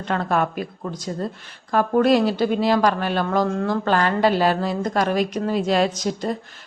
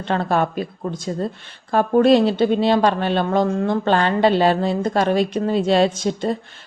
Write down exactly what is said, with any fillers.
ാണ് കാപ്പിയൊക്കെ കുടിച്ചത്. കാപ്പൂടി കഴിഞ്ഞിട്ട് പിന്നെ ഞാൻ പറഞ്ഞല്ലോ നമ്മളൊന്നും പ്ലാൻഡ് അല്ലായിരുന്നു, എന്ത് കറി വയ്ക്കുമെന്ന് വിചാരിച്ചിട്ട്